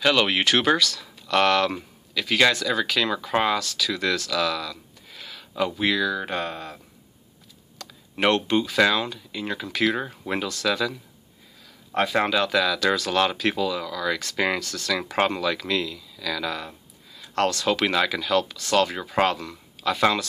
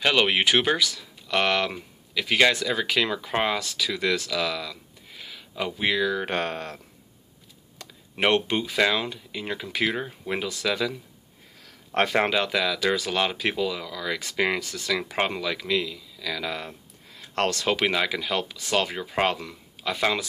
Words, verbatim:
Hello YouTubers. Um, if you guys ever came across to this uh, a weird uh, no boot found in your computer, Windows seven, I found out that there's a lot of people that are experiencing the same problem like me, and uh, I was hoping that I can help solve your problem. I found a